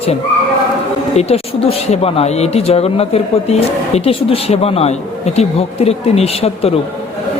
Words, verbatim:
এটা শুধু সেবা নয়, এটি জগন্নাথের প্রতি, এটি শুধু সেবা নয়, এটি ভক্তির একটি নিঃস্বার্থ রূপ।